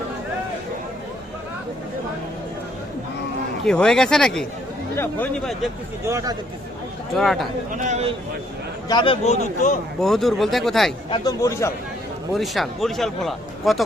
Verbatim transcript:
কি হয়ে গেছে নাকি? হয়নি ভাই, দেখতেছি জোড়াটা দেখতেছি। জোড়াটা মানে ওই যাবে বহুদূর। তো বহুদূর বলতে কোথায়? একদম বরিশাল। বরিশাল বরিশাল ফোলা। কত